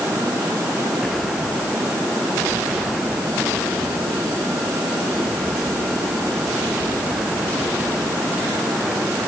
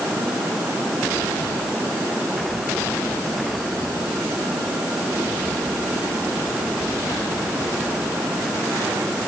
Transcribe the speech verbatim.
(no speech)